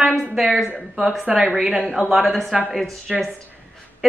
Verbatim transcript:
Sometimes there's books that I read and a lot of the stuff it's just